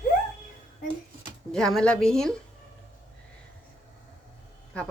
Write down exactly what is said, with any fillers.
ঝামেলাবিহীন।